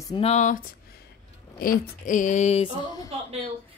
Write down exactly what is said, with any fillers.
It's not. It is... Oh, we've got milk.